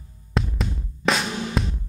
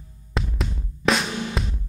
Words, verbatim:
(no speech)